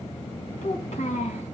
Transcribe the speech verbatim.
Pupa.